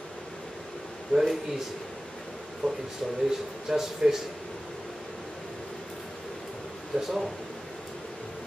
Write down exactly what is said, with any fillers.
Very easy for installation. Just fix it. That's all.